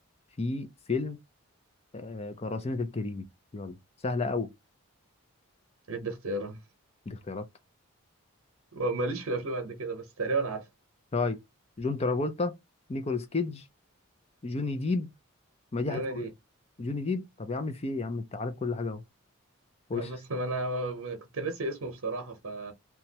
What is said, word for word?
في فيلم آه قراصنة الكاريبي. يلا سهلة أوي. عد اختيارات. دي اختيارات. ماليش في الافلام قد كده بس تقريبا عارف. طيب، جون ترافولتا، نيكولاس كيدج، جوني ديب. ما دي جوني دي. هتقول. جوني ديب. طب يا عم في ايه يا عم، انت عارف كل حاجة اهو. خش. بس ما انا كنت ناسي اسمه بصراحة ف